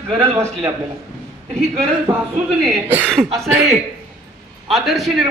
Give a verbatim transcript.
गरज भासलेली आपल्याला. तर ही गरज भासूच नये असा एक आदर्श निर्माण